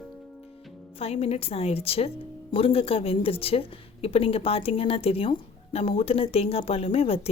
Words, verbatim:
Five minutes ஆயிடுச்சு. முருங்கைக்காய் வெந்துருச்சு. இப்போ நீங்கள் பார்த்தீங்கன்னா தெரியும் நம்ம ஊற்றின தேங்காய் பாலுமே வற்றி